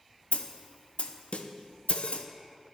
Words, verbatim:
(no speech)